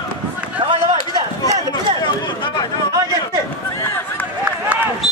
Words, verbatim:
Давай, давай, Вида, Вида, Вида. Давай, давай,